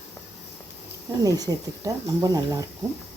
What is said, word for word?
நெய் சேர்த்துக்கிட்டால் ரொம்ப நல்லாயிருக்கும்.